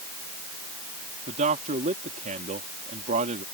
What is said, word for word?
The doctor lit the candle and brought it